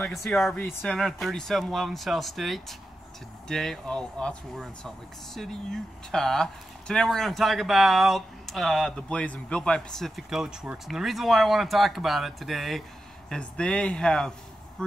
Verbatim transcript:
Legacy R V Center, thirty-seven eleven South State. Today, oh, also we're in Salt Lake City, Utah. Today we're going to talk about uh, the Blazin built by Pacific Coachworks. And the reason why I want to talk about it today is they have